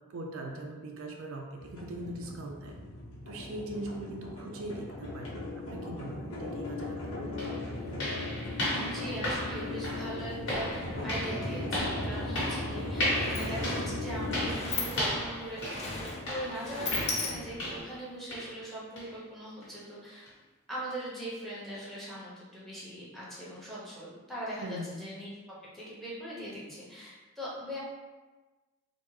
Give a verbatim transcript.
Portal যেমন বিকাশ বা rocket এগুলোতে কিন্তু ডিসকাউন্ট দেয়। তো সেই জিনিসগুলো কিন্তু খুঁজেই দেখতে পারেন। আপনার কি মনে হয় দেখেই বাজার করতে পারেন? জি আসলে বেশ ভালো একটা আইডিয়া দিয়েছি। কারণ হচ্ছে কি দেখা যাচ্ছে যে আমরা করে না যাওয়ার পেছনে যে ওখানে বসে আসলে সব পরিকল্পনা হচ্ছে। তো আমাদের যে ফ্রেন্ডদের আসলে সামর্থ্য একটু বেশি আছে এবং সহজ সরল তারা দেখা হুম, যাচ্ছে যে নিজ পকেট থেকে বের করে দিয়ে দিচ্ছে। তো